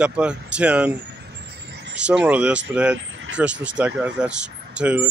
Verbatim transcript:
Up a tin similar to this, but it had Christmas decorations. That's two.